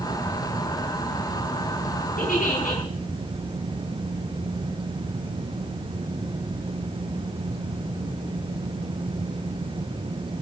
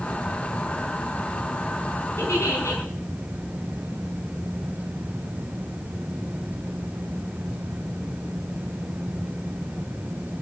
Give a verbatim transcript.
(no speech)